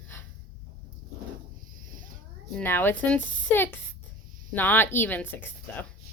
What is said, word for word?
Now it's in sixth. Not even sixth, though.